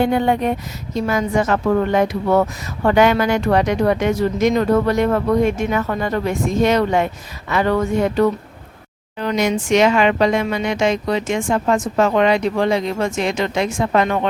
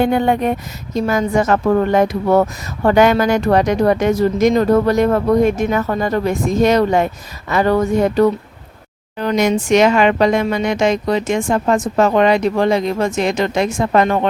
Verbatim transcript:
নালাগে কিমান যে কাপোৰ ওলাই ধুব সদায় মানে ধুৱাতে ধুৱাতে যোনদিন নুধো বুলি ভাবোঁ সেইদিনাখন আৰু বেছিহে ওলায় আৰু যিহেতু আৰু নেন্সিয়ে সাৰ পালে মানে তাইকো এতিয়া চাফা চুফা কৰাই দিব লাগিব যিহেতু তাইক চাফা নকৰা